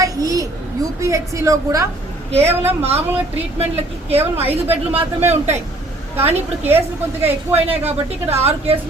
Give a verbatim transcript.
ఈ యూపీహెచ్సిలో కూడా కేవలం మామూలుగా ట్రీట్మెంట్లకి కేవలం ఐదు బెడ్లు మాత్రమే ఉంటాయి. కానీ ఇప్పుడు కేసులు కొద్దిగా ఎక్కువ అయినాయి కాబట్టి ఇక్కడ ఆరు కేసులు